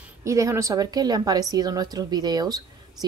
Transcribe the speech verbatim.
y déjanos saber qué le han parecido nuestros videos. Si